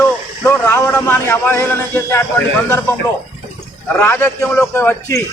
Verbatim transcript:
రావడం అని అవహేళన చేసేటువంటి సందర్భంలో రాజకీయంలోకి వచ్చి